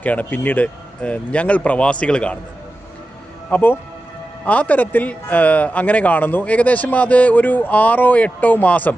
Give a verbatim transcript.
ഒക്കെയാണ് പിന്നീട് ഞങ്ങൾ പ്രവാസികൾ കാണുന്നത്. അപ്പോൾ ആ തരത്തിൽ അങ്ങനെ കാണുന്നു. ഏകദേശം അത് ഒരു ആറോ എട്ടോ മാസം